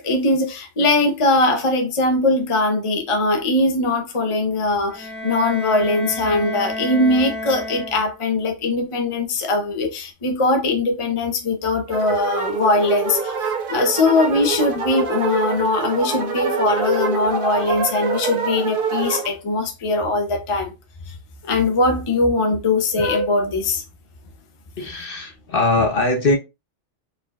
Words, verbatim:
It is like, uh, for example, Gandhi, uh, he is not following uh, non-violence, and uh, he make uh, it happen like independence. Uh, we, we got independence without uh, violence. Uh, so we should be uh, no, we should be follow the non-violence, and we should be in a peace atmosphere all the time. And what do you want to say about this? Uh, I think